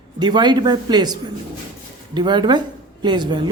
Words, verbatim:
divide by place value, divide by place value.